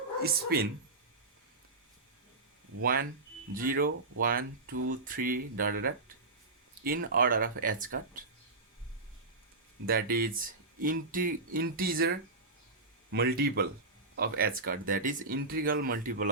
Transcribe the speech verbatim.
spin one zero one two three dot dot in order of H cut, that is inti- integer multiple of H cut, that is integral multiple